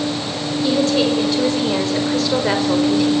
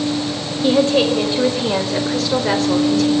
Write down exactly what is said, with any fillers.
He had taken into his hands a crystal vessel containing